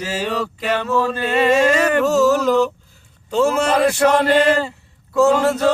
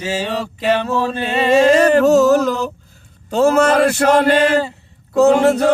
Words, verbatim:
যেও কেমনে ভুলো তোমার সনে কোন